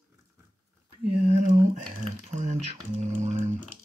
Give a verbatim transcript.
piano and French horn.